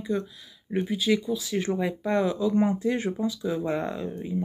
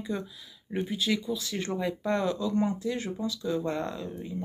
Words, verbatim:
que le budget course, si je l'aurais pas augmenté, je pense que voilà, il